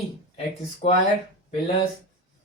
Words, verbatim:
x square plus